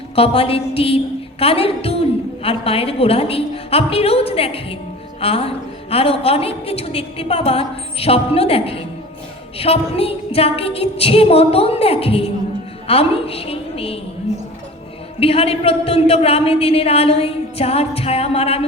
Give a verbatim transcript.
কপালের টিপ, কানের দুল আর পায়ের গোড়ালি আপনি রোজ দেখেন, আর আরো অনেক কিছু দেখতে পাবার স্বপ্ন দেখেন। স্বপ্নে যাকে ইচ্ছে মতন দেখেন, আমি সেই মেয়ে। বিহারের প্রত্যন্ত গ্রামে দিনের আলোয় যার ছায়া মারানো